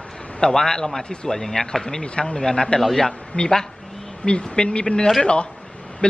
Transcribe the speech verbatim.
แต่ว่าเรามาที่สวนอย่างเงี้ยเขาจะไม่มีช่างเนื้อนะแต่เราอยากมีปะมีเป็นมีเป็นเนื้อด้วยเหรอเป็น